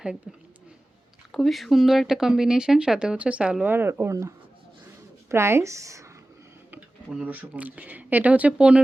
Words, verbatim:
থাকবে। খুবই সুন্দর একটা কম্বিনেশন, সাথে হচ্ছে সালোয়ার আর ওড়না। প্রাইস এটা হচ্ছে পনেরো